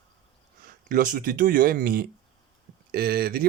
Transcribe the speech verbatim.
Lo sustituyo en mi eh,